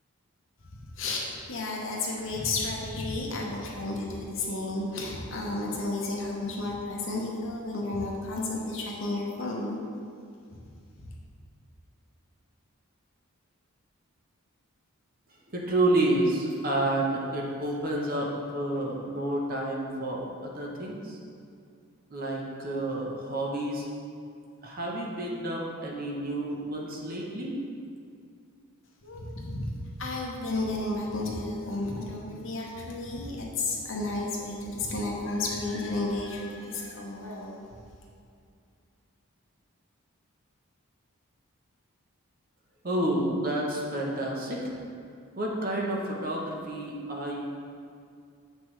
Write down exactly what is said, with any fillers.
Yeah, that's a great strategy. I've been trying to do the same. Um, it's amazing how much more present you feel when you're not constantly checking your phone. It truly is, and it opens up uh, more time for other things like uh, hobbies. Have you picked up any new ones lately? I've been getting back into um, photography actually. It's a nice way to disconnect from screens and engage with the physical world. Oh, that's fantastic. What kind of photography are you